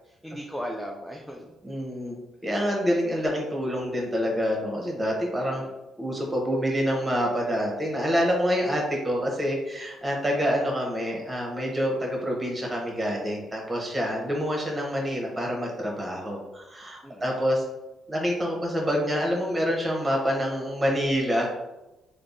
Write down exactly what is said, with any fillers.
Hindi ko alam, ayun. Mm, kaya nga ang galing ang laking tulong din talaga 'no, kasi dati parang uso pa bumili ng mapa dati. Naalala ko nga yung ate ko kasi, ah, taga-ano kami, ah, medyo taga-probinsya kami galing. Tapos siya, lumuwas siya ng Manila para magtrabaho. Mm. Tapos nakita ko pa sa bag niya, alam mo meron siyang mapa ng Manila.